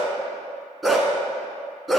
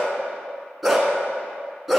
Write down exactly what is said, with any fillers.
Go.